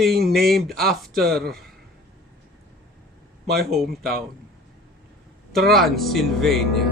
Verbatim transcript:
being named after my hometown, Transylvania.